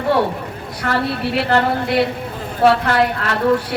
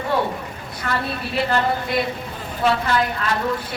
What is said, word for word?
স্বামী বিবেকানন্দের কথায় আদর্শে